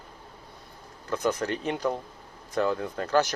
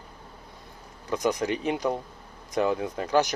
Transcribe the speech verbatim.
процесорі Intel. Це один з найкращих